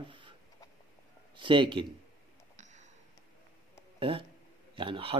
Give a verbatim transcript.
ساكن، أه؟ يعني حرف